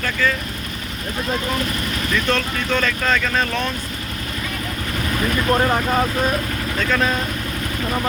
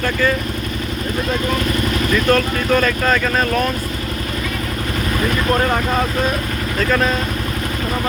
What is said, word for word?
এটাকে এতে দেখুন দ্বিতল তৃতল একটা এখানে লঞ্চ তৈরি করে রাখা আছে এখানে